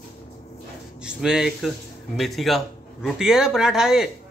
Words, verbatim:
जिसमें एक मेथी का रोटी है ना, पराठा है ये।